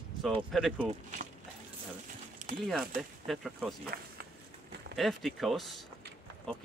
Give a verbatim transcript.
So Pedipoop Iliade tetracosia. F D cos